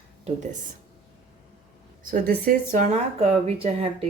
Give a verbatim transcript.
to this. So this is Sonak uh, which I have taken.